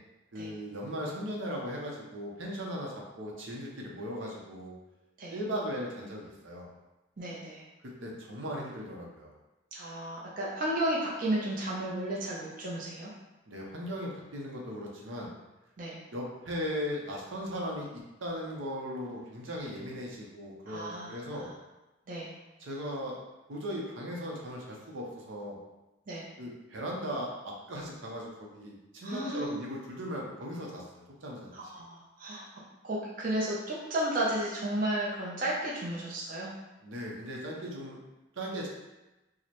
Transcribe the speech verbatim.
네. 그 연말 송년회라고 해 가지고 펜션 하나 잡고 지인들끼리 모여 가지고 네. 일 박을 잔 적이 있어요. 네네. 그때 정말 힘들더라고요. 아 그러니까 환경이 바뀌면 좀 잠을 원래 잘 못 주무세요? 네. 환경이 바뀌는 것도 그렇지만 네. 옆에 낯선 사람이 있다는 걸로도 굉장히 예민해지고 그러 그래서 아 네. 제가 도저히 방에서 잠을 잘 수가 없어서 네. 그 베란다 앞까지 가 가지고 거기 침낭처럼 이불 둘둘 말고 거기서 잤어요, 쪽잠 자듯이. 아. 거기 그래서 쪽잠 자듯이 정말 그럼 짧게 주무셨어요? 네. 굉장히 짧게 주 짧게